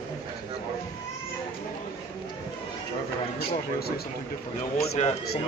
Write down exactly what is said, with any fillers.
However, you thought he'll say something different. You know what, yeah. Some,